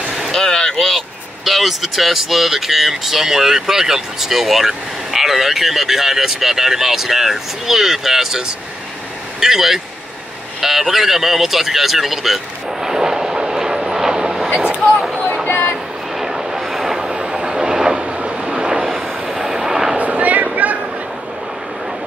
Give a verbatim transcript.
Alright, well, that was the Tesla that came somewhere. It probably come from Stillwater. I don't know. It came up behind us about ninety miles an hour and flew past us. Anyway, uh, we're going to go mow and we'll talk to you guys here in a little bit. It's carpooling, Dad.